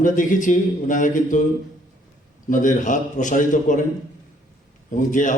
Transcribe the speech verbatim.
আমরা দেখেছি ওনারা কিন্তু ওনাদের হাত প্রসারিত করেন এবং যে